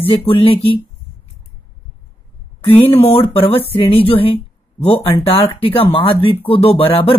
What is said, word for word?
से खुलने की। क्वीन मॉड पर्वत श्रेणी जो है वो अंटार्कटिका महाद्वीप को दो बराबर